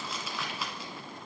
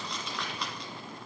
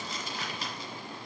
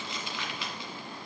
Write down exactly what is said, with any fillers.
(no speech)